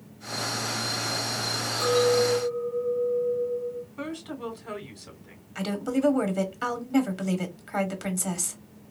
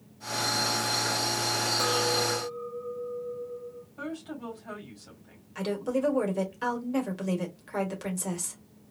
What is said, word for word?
First, I will tell you something. I don't believe a word of it. I'll never believe it, cried the princess.